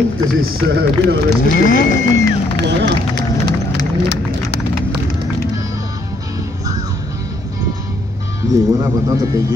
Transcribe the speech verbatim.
ja siis minu oleks ma ka. nii, ma näevad natuke